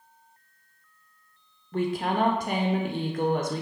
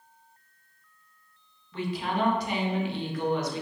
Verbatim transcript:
We cannot tame an eagle as we